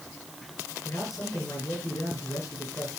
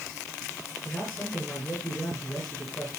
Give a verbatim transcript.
Perhaps something like Yankee Down to actually discuss